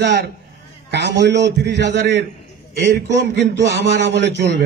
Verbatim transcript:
কাম হইল তিরিশ হাজারের, এরকম কিন্তু আমার আমলে চলবে।